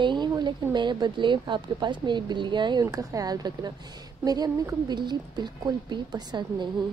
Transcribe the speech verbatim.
नहीं हूँ, लेकिन मेरे बदले आपके पास मेरी बिल्लियाँ हैं, उनका ख्याल रखना। मेरी अम्मी को बिल्ली बिल्कुल भी पसंद नहीं।